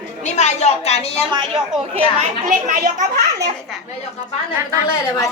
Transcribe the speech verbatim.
นี่มายอกกันนี่มายอกโอเคไหมเล็กมายอกกระพานเลยมายอกกระพานเลยไม่ต้องเล่เลยมา